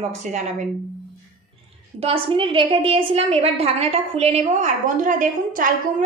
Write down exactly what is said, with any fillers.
বক্সে জানাবেন। দশ মিনিট রেখে দিয়েছিলাম, এবার ঢাকনাটা খুলে নেব। আর বন্ধুরা দেখুন চাল কুমড়ো